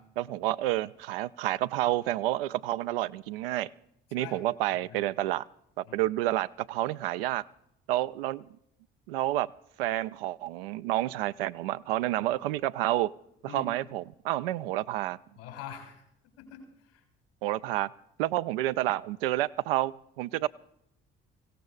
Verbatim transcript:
แล้วผมก็เออขายขายกะเพราแฟนผมก็ว่าเออกะเพรามันอร่อยมันกินง่ายทีนี้ใช่ผมก็ไปไปเดินตลาดแบบไปดูดูตลาดกะเพรานี่หายากแล้วแล้วแล้วแบบแฟนของน้องชายแฟนผมอ่ะเขาแนะนำว่าเออเขามีกะเพราแล้วอืมเขาเอามาให้ผมอ้าวแม่งโหระพา หัวละพา โหระพาแล้วพอผมไปเดินตลาดผมเจอแล้วกะเพราผมเจอกับ